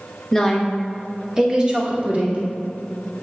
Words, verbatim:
nine. English chocolate pudding.